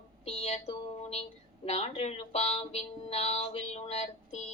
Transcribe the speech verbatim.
நான்றெழு பாம்பின் நாவில் உணர்த்தி